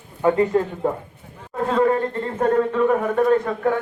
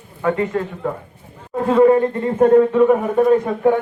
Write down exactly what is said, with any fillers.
अतिशय सुद्धा जोड्याने दिलीप साहेब इंदुरकर हरदगळे शंकर